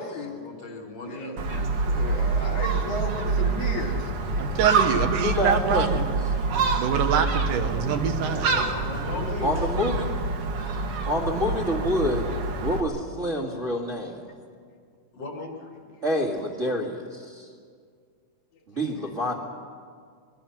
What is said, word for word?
I'm telling you, I've been eating that pussy, but with a lot to tell. It's gonna be something. On the movie, on the movie The Wood, what was Slim's real name? What movie? A. Ladarius. B. Levante.